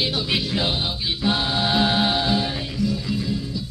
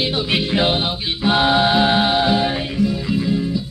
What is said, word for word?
to be shown of his eyes.